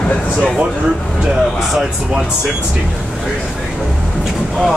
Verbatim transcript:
So what route uh, besides the one sixty?